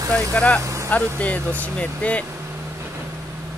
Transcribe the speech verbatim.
回からある程度締めて